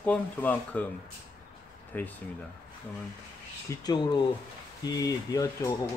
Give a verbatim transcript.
조금 저만큼 되어 있습니다. 그러면 뒤쪽으로, 뒤 리어 쪽으로